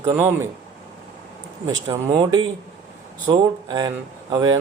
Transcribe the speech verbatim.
economy. Mister Modi showed an awareness